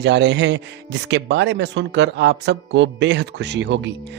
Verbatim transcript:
जा रहे हैं, जिसके बारे में सुनकर आप सबको बेहद खुशी होगी।